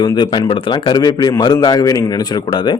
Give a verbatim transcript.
வந்து பயன்படுத்தலாம். கருவேப்பிலையை மருந்தாகவே நீங்கள் நினச்சிடக்கூடாது.